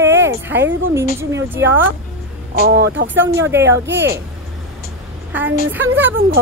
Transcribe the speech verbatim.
사일구 민주묘지역 어, 덕성여대역이 한 삼, 사 분